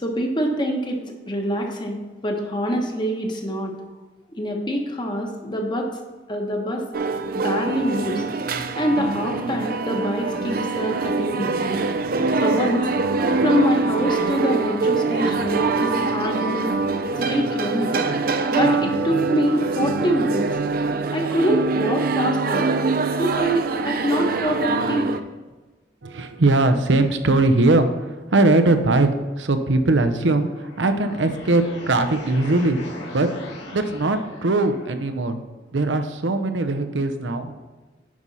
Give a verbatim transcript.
So people think it's relaxing, but honestly, it's not. In a peak hours, the bus, uh, the bus barely moves, and the half time the bikes keeps circulating. So once from my house to the metro station is hardly three kilometers, but it took me forty minutes. I couldn't walk past the people and not for nothing. Yeah, same story here. I ride a bike, so people assume I can escape traffic easily, but that's not true anymore. There are so many vehicles now.